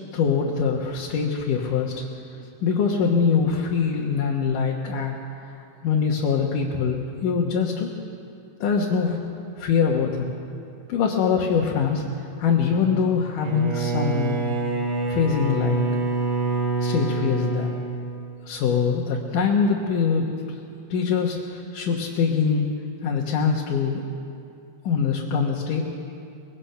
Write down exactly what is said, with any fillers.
throughout the stage fear first, because when you feel and like and when you saw the people, you just there is no fear about them because all of your friends, and even though having some facing like stage fear is there. So the time the pe- teachers should speaking and the chance to on the shoot on the stage,